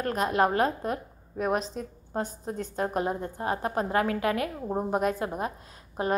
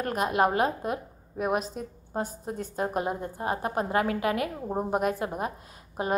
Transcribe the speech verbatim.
लावलं तर व्यवस्थित मस्त दिसतं कलर त्याचा। आता पंधरा मिनिटांनी उघडून बघायचं बघा कलर